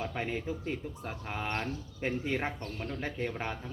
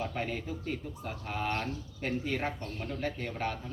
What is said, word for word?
ปลอดภัยในทุกที่ทุกสถานเป็นที่รักของมนุษย์และเทวดาทั้ง